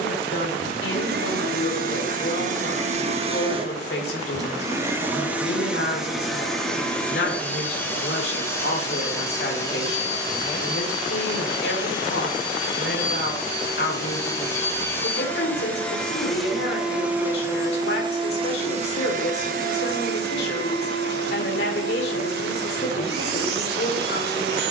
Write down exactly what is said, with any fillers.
Facing agents, reading analysis, not to mention lunch is also my salutation. And this queen of every talk read about our beautiful. The differences between the American commissioners waxed especially serious concerning the fisheries and the navigation of the Mississippi, before the Constitution.